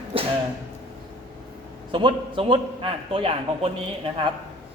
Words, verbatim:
สมมุติสมมุติอ่ะตัวอย่างของคนนี้นะครับ